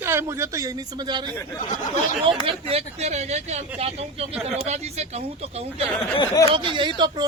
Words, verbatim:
क्या है मुझे तो यही नहीं समझ आ रही। तो वो फिर देख के रह गए कि अब क्या कहूँ, क्योंकि दरोगा जी से कहूँ तो कहूँ क्या, क्योंकि यही तो